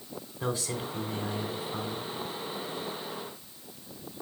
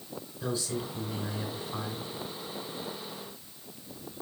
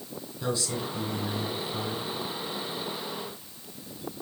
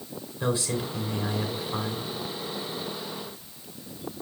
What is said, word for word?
No sympathy may I ever find.